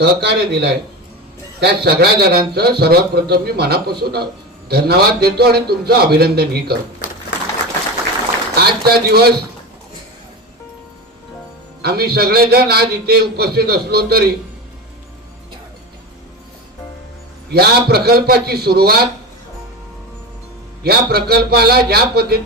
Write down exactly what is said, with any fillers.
सहकार्य दिलंय त्या सगळ्या जणांचं सर्वात प्रथम मी मनापासून धन्यवाद देतो आणि तुमचं अभिनंदनही करतो. आजचा दिवस आम्ही सगळेजण आज इथे उपस्थित असलो तरी या प्रकल्पाची सुरुवात, या प्रकल्पाला ज्या पद्धतीने